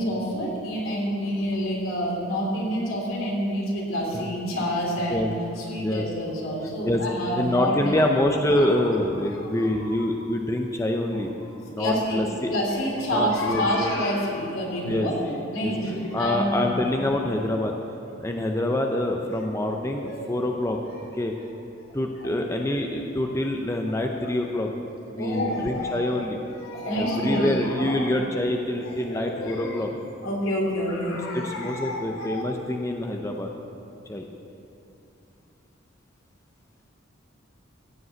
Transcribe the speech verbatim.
offered, yeah, and we like uh, North Indians often end meals with lassi, chas, and Yes, sweet yes, desserts also. yes. I have In North not India, most uh, like we you we drink chai only, not lassi, lassi. lassi, Not chas, yes, chas yes, twice a regular, yes, yes. like Uh, and I'm telling about Hyderabad. In Hyderabad, uh, from morning four o'clock, okay, to uh, any to till uh, night three o'clock, we drink chai only. nice to know. Everywhere you will get chai till till night four o'clock. Okay, okay, It's okay. it's most of the famous thing in Hyderabad, chai.